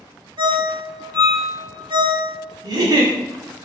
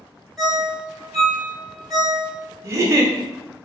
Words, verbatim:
(no speech)